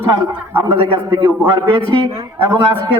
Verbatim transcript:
আপনাদের কাছ থেকে উপহার পেয়েছি এবং আজকের